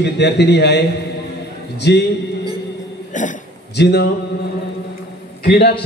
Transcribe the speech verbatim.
विद्यार्थिनी आहे जी जिनं क्रीडा